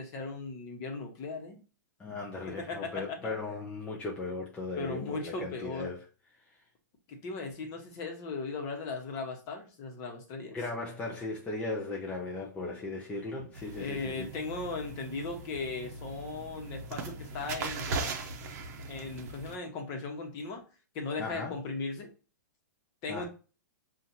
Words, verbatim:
Desear un invierno nuclear, ¿eh? Ándale, no, pero, pero mucho peor Pero todavía por la mucho cantidad. peor. ¿Qué te iba a decir? No sé si has oído hablar de las Gravastars, las Gravastrellas. Gravastar, sí, estrellas de gravedad, por así decirlo. Sí, sí, sí, sí, Eh, sí. tengo entendido que son espacios que están en, en, ¿cómo se llama? En compresión continua, que no deja de Ajá. comprimirse. Tengo, Ah,